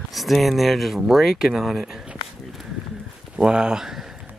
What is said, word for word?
Stand there just raking on it. Wow.